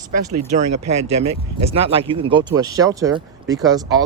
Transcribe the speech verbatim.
especially during a pandemic. It's not like you can go to a shelter because all